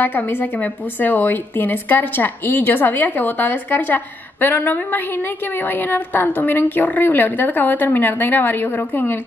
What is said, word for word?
La camisa que me puse hoy tiene escarcha y yo sabía que botaba escarcha, pero no me imaginé que me iba a llenar tanto. Miren qué horrible. Ahorita acabo de terminar de grabar y yo creo que en el